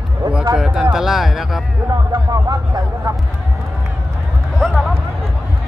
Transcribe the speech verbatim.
กลัวเกิดอันตรายนะครับ